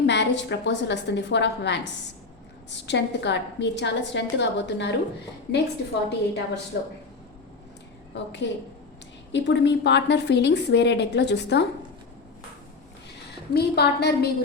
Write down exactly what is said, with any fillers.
Marriage proposal వస్తుంది. Four of wands, strength card. మీరు చాలా స్ట్రెంగ్త్ కాబోతున్నారు నెక్స్ట్ ఫార్టీ ఎయిట్ అవర్స్లో. ఓకే, ఇప్పుడు మీ పార్ట్నర్ ఫీలింగ్స్ వేరే డెక్లో చూస్తాం. మీ పార్ట్నర్ మీ